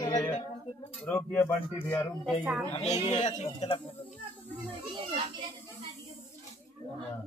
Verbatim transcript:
रुक गया बंटी भैया रुक जाइए रुक जाइए